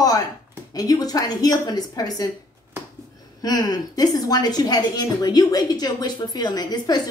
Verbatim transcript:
hard and you were trying to heal from this person, hmm, this is one that you had to end with. You will get your wish fulfillment. This person